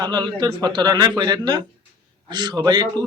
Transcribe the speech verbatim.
লাল লাল ফতোরা না পড়েন না, সবাই একটু